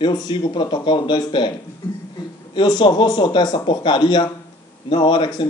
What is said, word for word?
eu sigo o protocolo do S P L. Eu só vou soltar essa porcaria na hora que você me